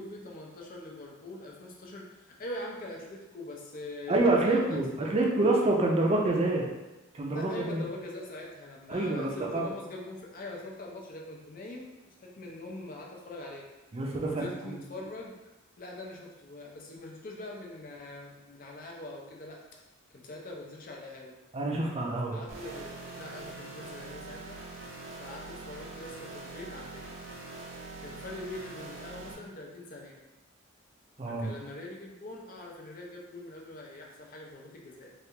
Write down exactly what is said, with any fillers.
يوفي تمنتاشر ليفربول ألفين وستاشر. ايوه يا عم كان اتلتيكو بس ايوه آه، اتلتيكو راموس. اتلتيكو يا اسطى، وكان ضربات جزاء، كان ضربات ايوه كان جزاء. ضربات جزاء ساعتها. انا انا ايوه سيرت افتكرت. راموس جاب جون في ايوه اتفرجت على الماتش ده، كنت نايم صحيت من النوم قعدت اتفرج عليه. يا اسطى ده فضلت فعلا. متفرج. لا ده انا شفته بقى، بس ما شفتوش بقى من من على قهوه او كده، لا كنت ساعتها ما بنزلش على القهوه. انا شفت على القهوه. قبل لا انا كنت بنزل على ساعتها، فقعدت اتفرجت لسه في البيت على النت. كان فرق بيني وبين القهوه مثلا تلاتين ثانيه، فكان اه لما ريال يجيب جون اعرف ان ريال جاب جون من قبل ما يحصل حاجه في ضربات الجزاء.